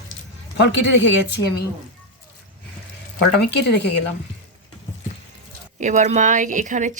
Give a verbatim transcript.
ফল কেটে রেখে গেছি আমি, ফলটা আমি কেটে রেখে গেলাম। এবার মা এখানে